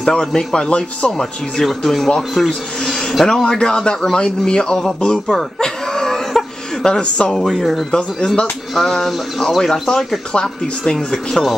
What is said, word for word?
That would make my life so much easier with doing walkthroughs. And oh my god, that reminded me of a blooper. That is so weird. Doesn't, isn't that, um, oh wait, I thought I could clap these things to kill them.